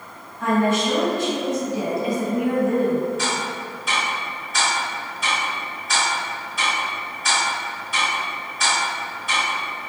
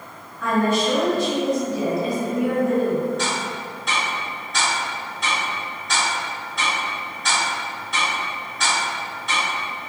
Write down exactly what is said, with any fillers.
I'm as sure that she isn't dead as that we are living.